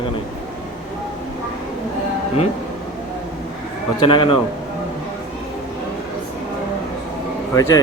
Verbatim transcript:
হচ্ছে না কেন? হয়েছে?